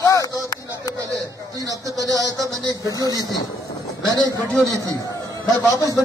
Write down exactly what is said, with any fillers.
तीन हफ्ते पहले तीन हफ्ते पहले आया था, मैंने एक वीडियो ली थी मैंने एक वीडियो ली थी मैं वापस